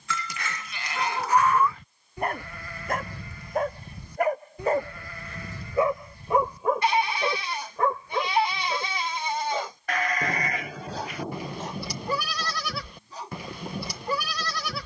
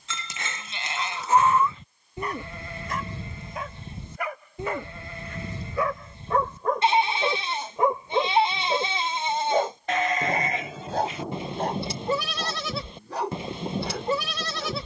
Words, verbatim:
(no speech)